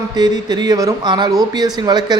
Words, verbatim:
தேதி தெரிய வரும். ஆனால் ஓபிஎஸ்ஸின் வழக்கறிஞர்